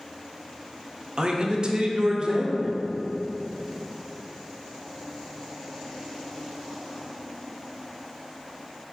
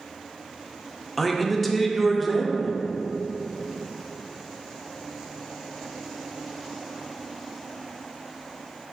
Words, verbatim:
I imitated your example.